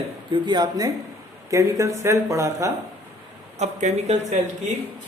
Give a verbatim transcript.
क्योंकि आपने chemical cell पढ़ा था। अब केमिकल सेल की